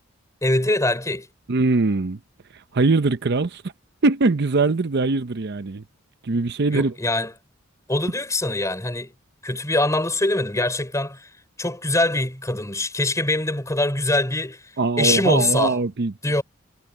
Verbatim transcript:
Evet evet, erkek. Hmm. Hayırdır kral? Güzeldir de hayırdır yani. Gibi bir şey derim. Yok yani, o da diyor ki sana, yani hani kötü bir anlamda söylemedim. Gerçekten çok güzel bir kadınmış. Keşke benim de bu kadar güzel bir eşim olsa Aa, bir diyor.